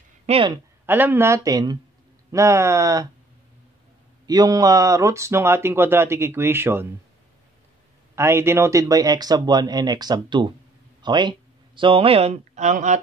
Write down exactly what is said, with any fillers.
Ngayon, alam natin na yung uh, roots ng ating quadratic equation ay denoted by x sub one and x sub two. Okay? So, ngayon, ang at